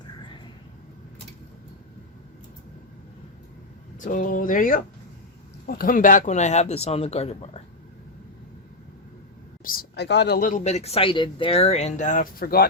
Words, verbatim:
So there you go. I'll come back when I have this on the garter bar. Oops, I got a little bit excited there and uh, forgot